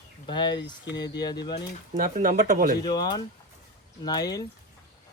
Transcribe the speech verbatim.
ভাইয়ের স্ক্রিনে দিয়ে দিবানি না, আপনি নাম্বারটা বলেন। Zero one nine